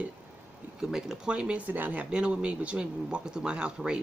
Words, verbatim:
You can make an appointment, sit down and have dinner with me, but you ain't been walking through my house parading.